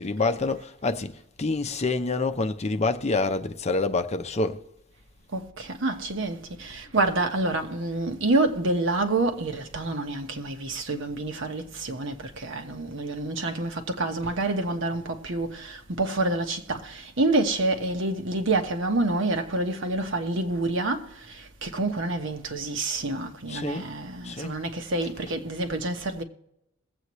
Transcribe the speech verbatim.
ti ribaltano, anzi ti insegnano quando ti ribalti a raddrizzare la barca da solo. Ok, ah, accidenti. Guarda, allora, mm, io del lago in realtà non ho neanche mai visto i bambini fare lezione perché non, non, gli ho- non ci ho neanche mai fatto caso, magari devo andare un po' più, un po' fuori dalla città. Invece eh, l'i- l'idea che avevamo noi era quello di farglielo fare in Liguria, che comunque non è ventosissima, quindi non è, Sì, insomma, sì. non è che sei, perché ad esempio già in Sardegna